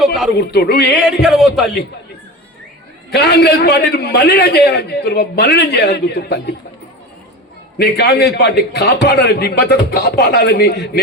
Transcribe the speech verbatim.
Car గుర్తు. నువ్వు ఏడికి వెళ్ళబోతు తల్లి? కాంగ్రెస్ పార్టీని మలినం చేయాలని చెప్తున్నావు, మలినం చేయాలని చూస్తున్నావు తల్లి. నీ కాంగ్రెస్ పార్టీ కాపాడాలని, నిబద్ధత కాపాడాలని